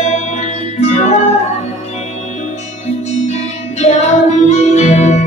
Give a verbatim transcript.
(no speech)